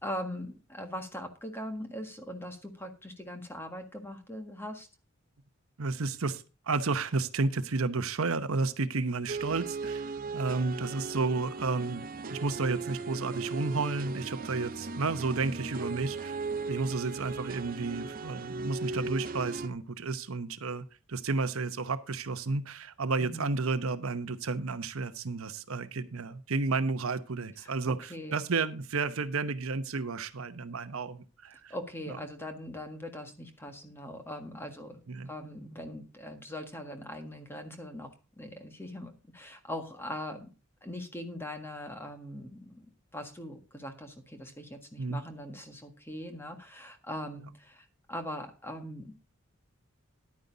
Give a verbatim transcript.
ähm, äh, was da abgegangen ist und dass du praktisch die ganze Arbeit gemacht äh, hast? Das ist das also, das klingt jetzt wieder bescheuert, aber das geht gegen meinen Stolz. Ähm, das ist so, ähm, ich muss da jetzt nicht großartig rumheulen. Ich habe da jetzt, ne, so denke ich über mich. Ich muss das jetzt einfach irgendwie, äh, muss mich da durchbeißen und gut ist. Und äh, das Thema ist ja jetzt auch abgeschlossen. Aber jetzt andere da beim Dozenten anschwärzen, das äh, geht mir gegen meinen Moralkodex. Also Okay. das wäre wär, wär, wär eine Grenze überschreiten in meinen Augen. Okay, Ja. also dann dann wird das nicht passen. Au ähm, also, Ja. ähm, wenn äh, du sollst ja deine eigenen Grenzen dann auch ne, sicher auch, äh, nicht gegen deine, ähm was du gesagt hast: „Okay, das will ich jetzt nicht Mhm. machen“, dann ist es okay, ne? Ähm, Ja. aber, ähm